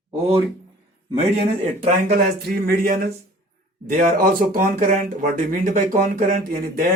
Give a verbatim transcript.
Or median, a triangle has three medians. They are also concurrent. What do you mean by concurrent? Yani that